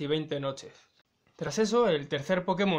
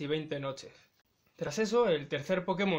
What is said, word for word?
y veinte noches. Tras eso, el tercer Pokémon